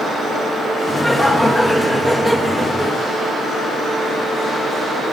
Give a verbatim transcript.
(no speech)